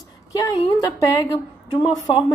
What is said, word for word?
que ainda pegam de uma forma